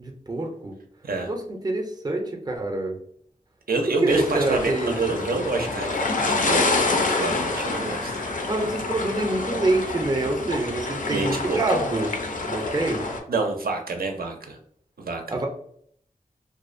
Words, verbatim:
De porco? É. Nossa, que interessante, cara. Eu, Por que eu que mesmo, você particularmente, não, come? eu não gosto de carne de porco. Particularmente, não gosto. Mas vocês produzem muito leite, né? Ou seja, vocês têm Leite, muito pouco. gado, não tem? Não, vaca, né? Vaca. A Vaca. va-